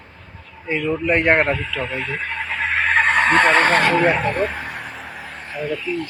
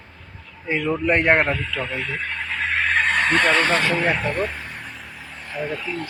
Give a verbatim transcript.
এই রোড লাই জায়গাটা দেখতে হবে। এই যে দুইটা রোড আছে, একটা রোড আর একটা তিন